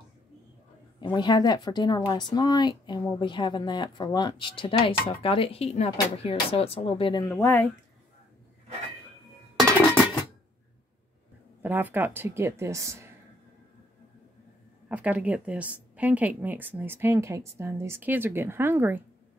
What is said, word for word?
And we had that for dinner last night, and we'll be having that for lunch today. So I've got it heating up over here, so it's a little bit in the way. But I've got to get this, I've got to get this pancake mix and these pancakes done. These kids are getting hungry.